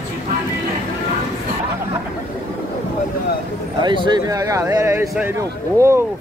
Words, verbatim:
É isso aí, minha galera, é isso aí, meu povo.